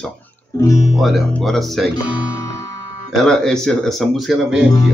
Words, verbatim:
Olha, agora segue. Ela, essa, essa música ela vem aqui.